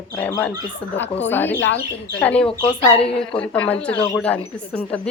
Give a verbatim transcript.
ప్రేమ అనిపిస్తుంది ఒక్కోసారి, కానీ ఒక్కోసారి కొంత మంచిగా కూడా అనిపిస్తుంటుంది.